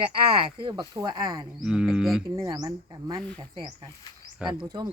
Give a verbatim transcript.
แต่อ้าคือบักทั่วอ้าเนี่ยแต่แกกินเนื้อมันกับมันกับแซ่บค่ะท่านผู้ชม